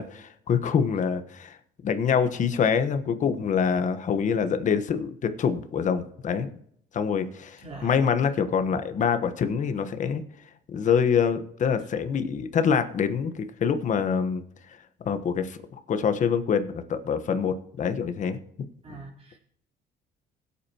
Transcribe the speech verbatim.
cuối cùng là đánh nhau chí chóe, xong cuối cùng là hầu như là dẫn đến sự tuyệt chủng của rồng đấy. Xong rồi may mắn là kiểu còn lại ba quả trứng thì nó sẽ rơi, ờ, tức là sẽ bị thất lạc đến cái, cái lúc mà ờ, của cái của trò chơi vương quyền ở, tập- ở phần một đấy, kiểu như thế. À,